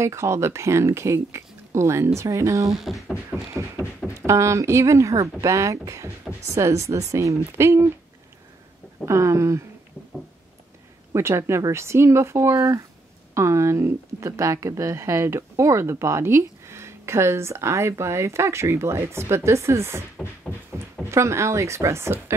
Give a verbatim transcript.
I call the pancake lens right now. Um, even her back says the same thing, um, which I've never seen before on the back of the head or the body, because I buy factory Blythes, but this is from AliExpress.